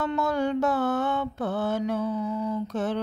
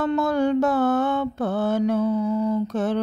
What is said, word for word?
mul బాపను Karu